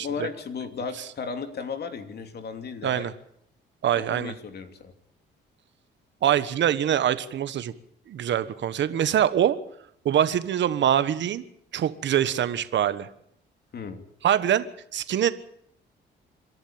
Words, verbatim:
olarak işte bu daha karanlık tema var ya, güneş olan değil de. Aynen. Ay, aynen. Soruyorum sana. Ay yine yine ay tutulması da çok güzel bir konsept. Mesela o, bu bahsettiğiniz o maviliğin çok güzel işlenmiş bir hali. Hmm. Harbiden skin'i